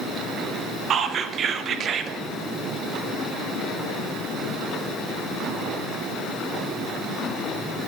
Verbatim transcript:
Av you became.